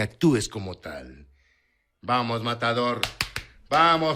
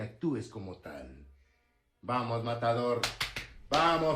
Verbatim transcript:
actúes como tal. Vamos, matador. Vamos.